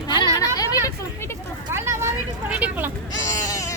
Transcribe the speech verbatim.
வீட்டுக்கு போலாம்